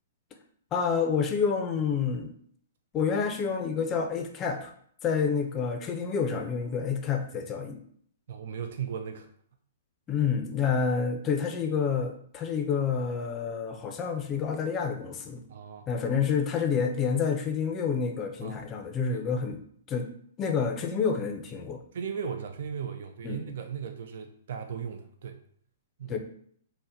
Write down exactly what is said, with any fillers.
呃，我是用，我原来是用一个叫 eight cap，在那个 TradingView 上用一个 eight cap 在交易。啊，我没有听过那个。嗯，呃，对，它是一个，它是一个，好像是一个澳大利亚的公司，呃，哦，反正是它是连连在 TradingView 那个平台啊上的，就是有个很，就那个 TradingView 可能你听过。，TradingView 我知道，TradingView 我用，对，那嗯，个那个就是大家都用的，对，嗯。对。